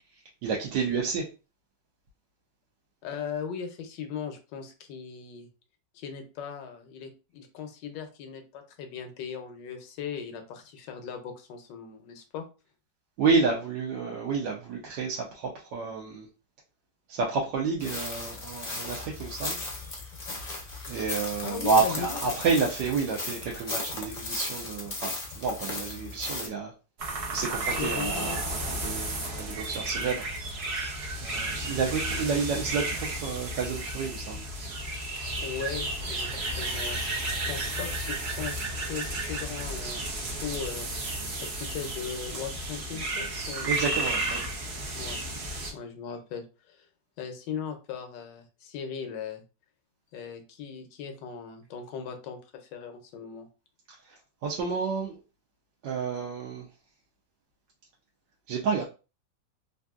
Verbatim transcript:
Il a quitté l'U F C. Euh, oui, effectivement, je pense qu'il qu'il n'est pas, il est, il considère qu'il n'est pas très bien payé en U F C et il a parti faire de la boxe en ce moment, n'est-ce pas? Oui, il a voulu, euh, oui, il a voulu créer sa propre, euh, sa propre ligue euh, en, en Afrique, il me semble. Et Ah euh, oui, bon ça après, dit. après il a fait, oui, il a fait quelques matchs d'exhibition de, enfin non pas des matchs d'exhibition, mais il a, il s'est confronté à, à des, à des boxeurs célèbres. Il avait, il a, il a, il se battu contre euh, Tyson Fury, il me semble. Ouais, exactement. Je pense pas que c'est c'est c'est dans euh, plutôt euh, la tutelle de World Championship. euh, Exactement. Ouais. Ouais, ouais, je me rappelle. Euh, sinon, à part euh, Cyril, euh, euh, qui, qui est ton, ton combattant préféré en ce moment? En ce moment, euh, j'ai pas regardé.